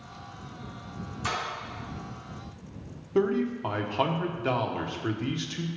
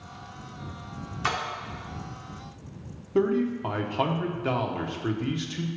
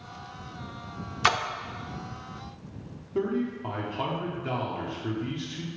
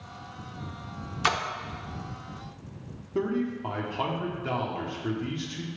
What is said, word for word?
three thousand five hundred dollars for these two